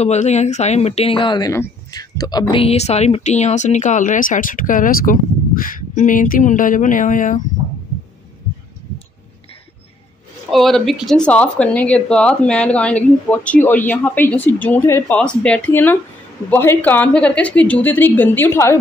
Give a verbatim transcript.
तो बोलते हैं कि सारी मिट्टी निकाल देना। तो अभी ये सारी मिट्टी यहाँ से निकाल रहा है, सेट सेट कर रहा है इसको। मेहनती मुंडा जो बनाया हुआ। और अभी किचन साफ़ करने के बाद मैं लगाने लगी हूँ पोछी। और यहाँ पे जैसे जूठ मेरे पास बैठी है ना, बाहर काम पे करके इसकी जूती इतनी गंदी उठा के